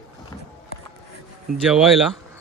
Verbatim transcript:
जेवायला